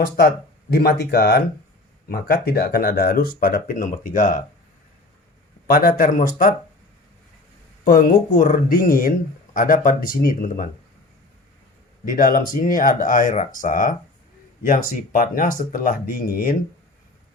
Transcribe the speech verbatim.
termostat dimatikan, maka tidak akan ada arus pada pin nomor tiga. Pada termostat pengukur dingin ada pada di sini, teman-teman. Di dalam sini ada air raksa yang sifatnya setelah dingin